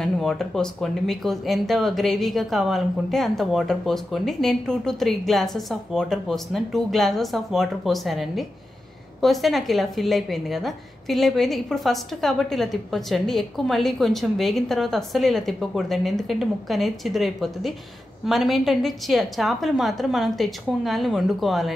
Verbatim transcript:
And water పోసుకోండి. మీకు ఎంత గ్రేవీగా కావాలనుకుంటే అంత వాటర్ పోసుకోండి. నేను two to three glasses of water పోస్తున్నాను. Two glasses of water పోసానండి. పోస్తే నాకు ఇలా ఫిల్ అయిపోయింది కదా, ఫిల్ అయిపోయింది. ఇప్పుడు ఫస్ట్ కాబట్టి ఇలా తిప్పొచ్చండి. ఎక్కువ మళ్ళీ కొంచెం వేగిన తర్వాత అస్సలు ఇలా తిప్పకూడదండి, ఎందుకంటే ముక్క అనేది చిదురైపోతుంది. మనం ఏంటంటే చేపలు మాత్రం మనం తెచ్చుకోగానే వండుకోవాలండి.